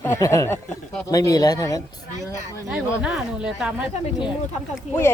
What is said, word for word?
ไม่มีแล้วทั้งนั้นให้หัวหน้าหนูเลยตามให้ท่านไปดูทำทันที